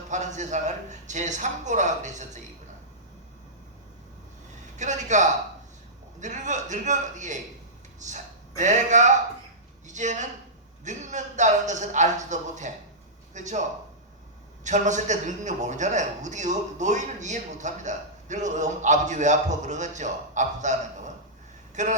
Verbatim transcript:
파는 세상을 제삼 고라고 그랬었어요. 이거는. 그러니까 늙어 늙어 예, 내가 이제는 늙는다는 것을 알지도 못해. 그렇죠? 젊었을 때 늙는 거 모르잖아요. 어떻게 노인을 이해 못합니다. 늙어 아버지 왜 아파 그러겠죠. 아프다는 거. 그러나